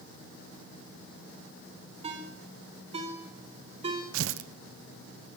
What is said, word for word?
(no speech)